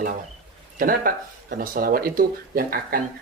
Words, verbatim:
salawat. Kenapa? Karena salawat itu yang akan